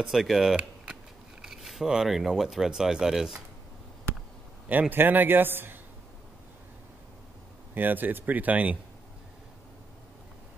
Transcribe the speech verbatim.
That's like a, oh, I don't even know what thread size that is. M ten, I guess. Yeah, it's, it's pretty tiny.